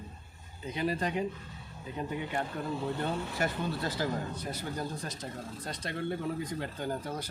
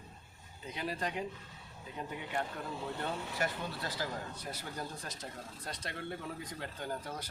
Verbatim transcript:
এখানে থাকেন, এখান থেকে কাজ করেন, বৈধ হন, শেষ পর্যন্ত চেষ্টা করেন, শেষ পর্যন্ত চেষ্টা করেন। চেষ্টা করলে কোনো কিছু ব্যর্থ হয় না, তবে